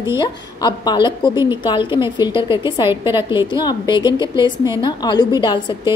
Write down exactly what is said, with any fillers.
दिया। अब पालक को भी निकाल के मैं फिल्टर करके साइड पे रख लेती हूँ। आप बैगन के प्लेस में ना आलू भी डाल सकते हैं,